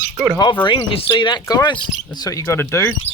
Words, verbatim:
Good hovering, you see that, guys? That's what you got to do.